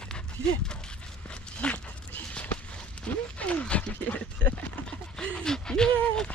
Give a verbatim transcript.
Привет. Привет. Привет. Привет. Привет.